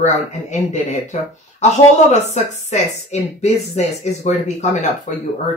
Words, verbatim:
around and ending it. A whole lot of success in business is going to be coming up for you, Earth